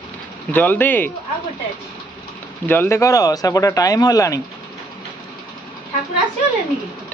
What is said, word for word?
जल्दी जल्दी कर सेपटे टाइम होलानी।